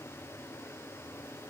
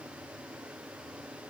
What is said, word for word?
(no speech)